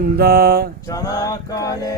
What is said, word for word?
Çanakkale